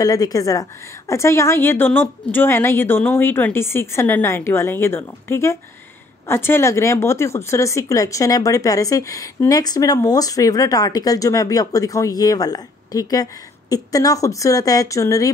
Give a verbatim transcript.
पहले देखे ज़रा। अच्छा यहाँ ये दोनों जो है ना, ये दोनों ही ट्वेंटी सिक्स हंड्रेड नाइन्टी वाले हैं ये दोनों, ठीक है। अच्छे लग रहे हैं, बहुत ही खूबसूरत सी कलेक्शन है, बड़े प्यारे से। नेक्स्ट मेरा मोस्ट फेवरेट आर्टिकल जो मैं अभी आपको दिखाऊँ ये वाला है, ठीक है। इतना खूबसूरत है, चुनरी